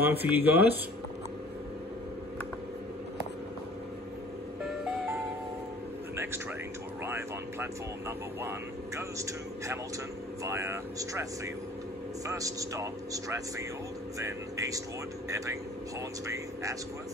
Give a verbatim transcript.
Time for you guys. The next train to arrive on platform number one goes to Hamilton via Strathfield. First stop, Strathfield, then Eastwood, Epping, Hornsby, Asquith,